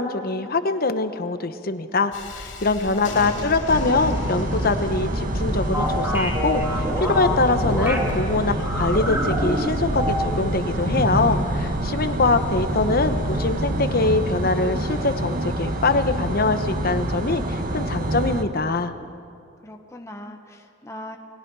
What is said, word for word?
중이 확인되는 경우도 있습니다. 이런 변화가 뚜렷하면 연구자들이 집중적으로 조사하고 필요에 따라서는 보호나 관리 대책이 신속하게 적용되기도 해요. 시민과학 데이터는 도심 생태계의 변화를 실제 정책에 빠르게 반영할 수 있다는 점이 큰 장점입니다. 그렇구나. 나